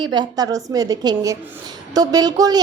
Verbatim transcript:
बेहतर उसमें दिखेंगे। तो बिल्कुल